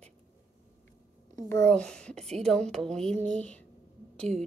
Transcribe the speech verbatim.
Bro, if you don't believe me, dude.